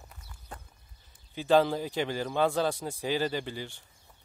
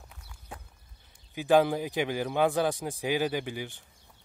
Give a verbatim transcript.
fidanını ekebilir, manzarasını seyredebilir.